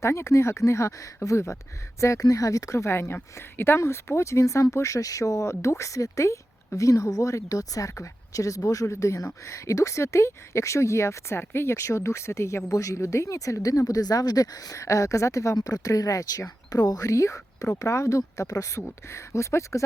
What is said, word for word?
Остання книга – книга Вивод, це книга Відкровення. І там Господь, Він сам пише, що Дух Святий, Він говорить до церкви через Божу людину. І Дух Святий, якщо є в церкві, якщо Дух Святий є в Божій людині, ця людина буде завжди казати вам про три речі. Про гріх, про правду та про суд. Господь сказав,